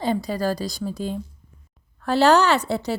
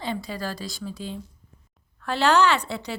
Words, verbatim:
امتدادش میدیم. حالا از ابتدا